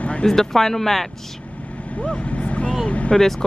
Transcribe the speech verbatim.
This is the final match. Woo, it's cold. It is cold.